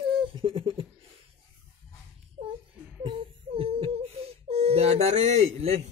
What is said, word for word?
Dadari, leh.